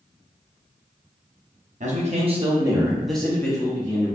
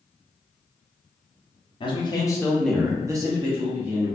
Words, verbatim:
As we came still nearer, this individual began to